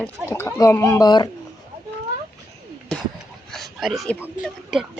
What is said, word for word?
gambar ada si